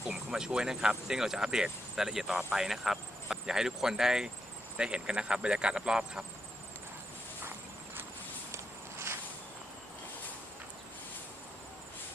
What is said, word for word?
กลุ่มเข้ามาช่วยนะครับซึ่งเราจะอัปเดตรายละเอียดต่อไปนะครับอยากให้ทุกคนได้ได้เห็นกันนะครับบรรยากาศรอบๆครับ